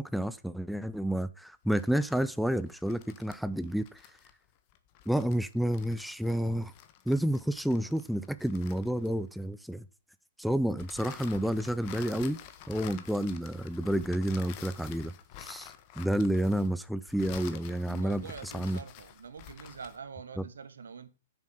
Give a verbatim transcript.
يقنع اصلا يعني، وما ما يقنعش عيل صغير، مش هقول لك يقنع حد كبير. لا مش ما مش ما لازم نخش ونشوف نتأكد من الموضوع دوت يعني بصراحة. بس هو م- بصراحة الموضوع اللي شاغل بالي قوي هو موضوع ال- الجدار الجليدي اللي انا قلت لك عليه ده. ده اللي انا مسحول فيه قوي، او يعني عمال ابحث عنه. احنا ممكن ننزل على القهوة ونقعد نسرش انا وانت.